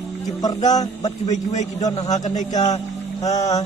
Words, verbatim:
ki parda bat ki wei ki wei ki don ha kan ka